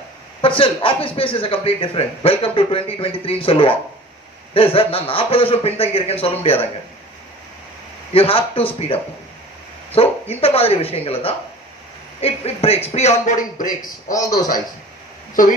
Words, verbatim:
But still, office space is a complete different. Welcome to twenty twenty-three ன்னு சொல்லுவான். ஏ sir நான் நாற்பது வருஷம் பின்தங்கி இருக்கேன்னு சொல்ல முடியாதாங்க. You have to speed up. So இந்த மாதிரி விஷயங்களை தான் it it breaks. Pre-onboarding breaks all those eyes. So we